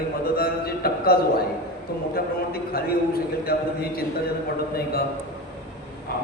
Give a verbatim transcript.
मतदानाची टक्का जो आहे तो मोठ्या प्रमाणात खाली येऊ शकेल, त्याबद्दल ही चिंताजनक वाटत नाही का?